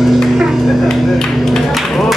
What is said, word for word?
Oh.